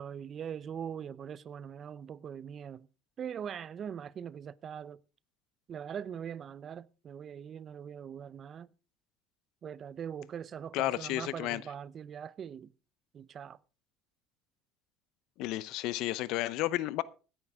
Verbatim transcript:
probabilidad de lluvia, por eso, bueno, me da un poco de miedo. Pero bueno, yo me imagino que ya está. La verdad que me voy a mandar, me voy a ir, no le voy a dudar más. Voy a tratar de buscar esas dos Claro, personas sí, más para exactamente. compartir el viaje y, y chao. Y listo, sí, sí, exactamente. Yo opino, va-